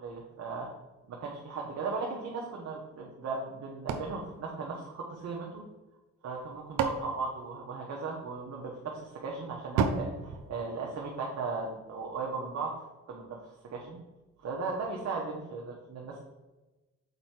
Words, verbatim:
أيوه، فما كانش في حد كتب، ولكن في ناس كنا ب ب بنقابلهم في نفس كان نفس خط سيري أنتم، فكان ممكن نقعد مع بعض و وهكذا، ونبقى في نفس السكاشن عشان إحنا آآ الأسامي بتاعتنا قريبة من بعض، كنا بنبقى في السكاشن، فده ده بيساعد يعني في في إن الناس